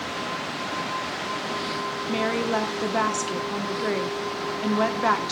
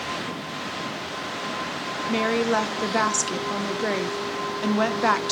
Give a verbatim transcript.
Mary left the basket on the grave and went back